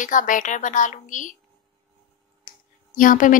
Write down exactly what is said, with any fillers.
का बैटर बना लूँगी। यहाँ पे मैंने